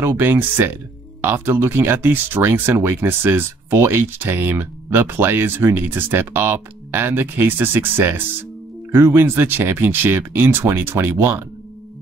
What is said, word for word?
All being said, after looking at the strengths and weaknesses for each team, the players who need to step up, and the keys to success, who wins the championship in twenty twenty-one?